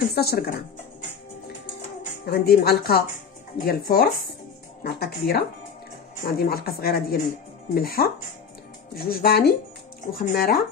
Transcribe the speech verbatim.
خمسطاش غرام. غندير معلقه ديال الفورص، معلقه كبيره، غندير معلقه صغيره ديال الملحه، جوج فاني وخماره